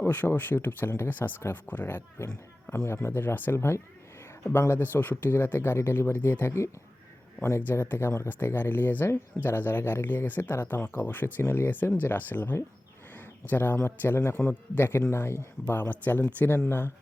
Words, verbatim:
অবশ্যই অবশ্যই ইউটিউব চ্যানেলটাকে সাবস্ক্রাইব করে রাখবেন। আমি আপনাদের রাসেল ভাই, বাংলাদেশ চৌষট্টি জেলাতে গাড়ি ডেলিভারি দিয়ে থাকি। অনেক জায়গা থেকে আমার কাছ থেকে গাড়ি নিয়ে যায়। যারা যারা গাড়ি নিয়ে গেছে তারা তো আমাকে অবশ্যই চিনে নিয়েছেন যে রাসেল ভাই। যারা আমার চ্যানেল এখনও দেখেন নাই বা আমার চ্যানেল চেনেন না,